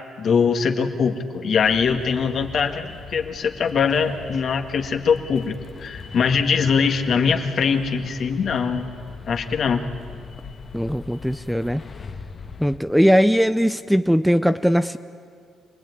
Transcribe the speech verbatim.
do setor público. E aí eu tenho uma vantagem porque você trabalha naquele setor público. Mas de desleixo na minha frente em si, não. Acho que não. Nunca aconteceu, né? E aí eles, tipo, tem o Capitão Nascimento.